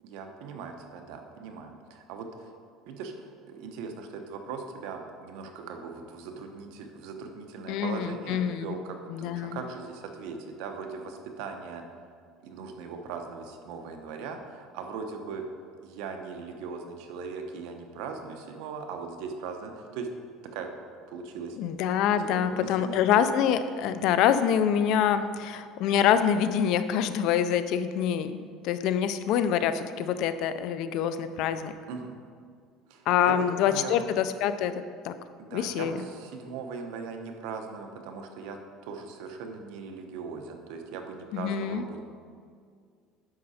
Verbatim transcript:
Я понимаю тебя, да, понимаю. А вот видишь, интересно, что этот вопрос тебя немножко как бы вот в затруднитель в затруднительное Мгм, положение привел. мгм. Как бы ты Да. уже как же здесь ответить, да? Вроде воспитание, и нужно его праздновать седьмого января, а вроде бы я не религиозный человек, и я не праздную седьмого, а вот здесь празднуют. То есть такая получилась у Да, тебя да, потом несемейная разные, э, да, разные у меня у меня разное видение каждого из этих дней. То есть для меня седьмое января всё-таки вот это религиозный праздник. Мгм. Я вот, Ам, двадцать например четвёртое, двадцать пятое- это так, Да, я вот веселье. седьмого января не праздную, потому что я тоже совершенно не религиозен. То есть я бы не праздновал бы Мгм.